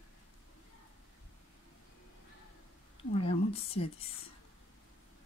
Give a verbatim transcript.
ورقة عمود السادس.